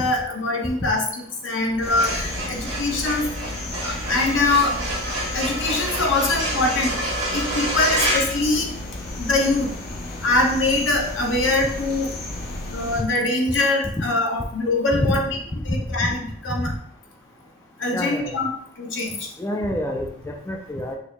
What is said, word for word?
uh, avoiding plastics and uh, education and uh, education is also important. If people, especially the youth, are made uh, aware to uh, the danger uh, of global warming, they can become Yeah, urgent yeah. uh, to change. Yeah, yeah, yeah, definitely. I